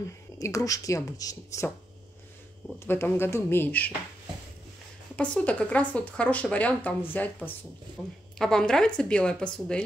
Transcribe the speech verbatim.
игрушки обычные. Все. Вот в этом году меньше. А посуда как раз вот хороший вариант там взять посуду. А вам нравится белая посуда?